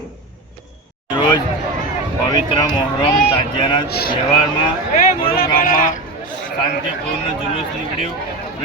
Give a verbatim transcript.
રોજ પવિત્ર મોહરમ તાજિયાના તહેવારમાં વડોદરામાં શાંતિપૂર્ણ જુલુસ નીકળ્યું.